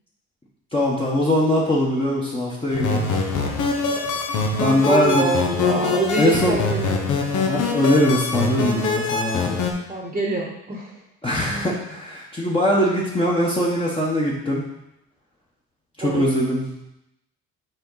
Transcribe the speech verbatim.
Tamam tamam, o zaman ne yapalım biliyor musun? Haftaya gidelim. Ben beğendim. O En son birlikte. ha, öneririz sanırım bize sana. Tamam geliyorum. Çünkü bayağıdır gitmiyorum. En son yine sen de gittin. Çok Olur. özledim.